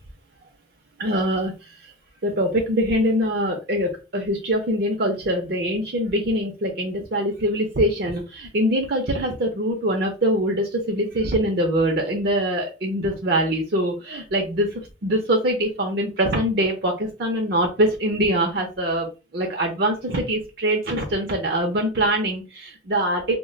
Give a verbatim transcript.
Uh, the topic behind in uh, a, a history of Indian culture, the ancient beginnings like Indus Valley civilization. Indian culture has the root one of the oldest civilization in the world in the Indus Valley. So, like this this society found in present day Pakistan and Northwest India has a like advanced cities, trade systems, and urban planning. The